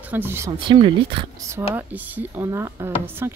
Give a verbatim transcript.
quatre-vingt-dix-huit centimes le litre, soit ici on a euh, cinq